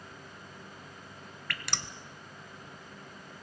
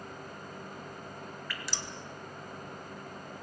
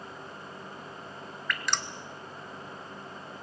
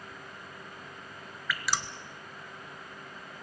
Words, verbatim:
(no speech)